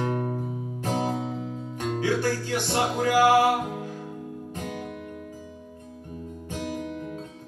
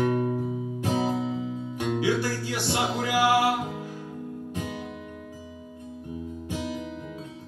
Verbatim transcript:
ir tai tiesa, kurią